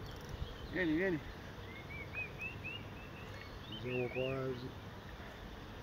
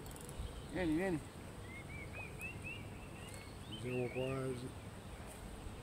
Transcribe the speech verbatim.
Vieni, vieni. Siamo quasi.